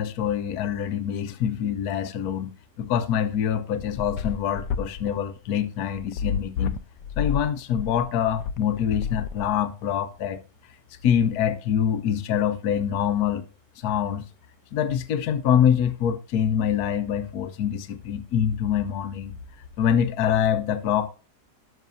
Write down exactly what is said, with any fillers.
The story already makes me feel less alone because my weird purchase also involved questionable late night decision making. So I once bought a motivational alarm clock that screamed at you instead of playing normal sounds. So the description promised it would change my life by forcing discipline into my morning. So when it arrived, the clock